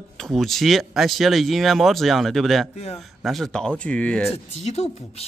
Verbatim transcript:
凸起，哎，写了姻缘宝这样的，对不对？对呀、啊。那是道具。这底都不平。